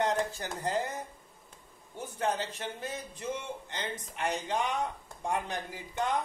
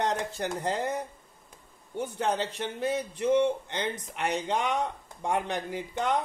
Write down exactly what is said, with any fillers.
direction है उस direction में जो एंड्स आएगा बार मैग्नेट का